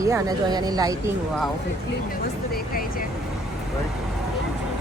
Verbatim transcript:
અને જો અહીંયાની લાઇટિંગ વાવ કેટલી મસ્ત દેખાય છે.